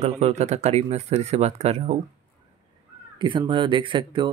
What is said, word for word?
कल कोलकाता करीम नर्सरी से बात कर रहा हूँ। किसान भाइयों देख सकते हो